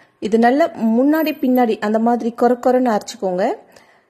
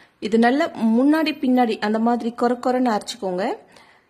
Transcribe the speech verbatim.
இது நல்ல முன்னாடி பின்னாடி அந்த மாதிரி கொர கொரன்னு அரைச்சுக்கோங்க.